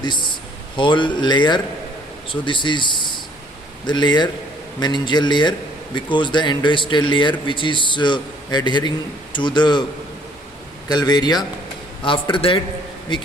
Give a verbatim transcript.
this whole layer. So this is the layer, meningeal layer, because the endosteal layer which is uh, adhering to the calvaria. After that